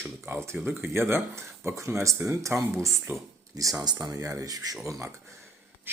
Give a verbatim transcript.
yıllık, altı yıllık ya da Vakıf Üniversitesi'nin tam burslu lisanslarına yerleşmiş olmak